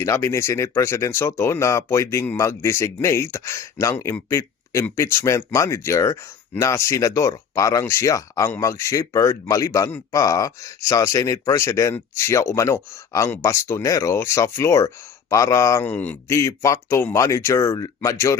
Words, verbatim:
Sinabi ni Senate President Soto na pwedeng mag-designate ng impe- impeachment manager na senador. Parang siya ang mag-shepherd maliban pa sa Senate President, siya umano ang bastonero sa floor. Parang de facto manager majority.